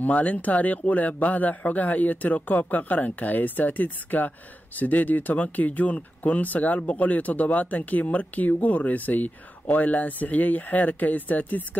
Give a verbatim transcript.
maalin taariikh u leh bahda xogaha iyo tirakoobka qaranka ee statistics sideed iyo tobankii Juun kun sagaal boqol iyo toddobaatan markii ugu horeysay oo la ansixiyay xeerka statistics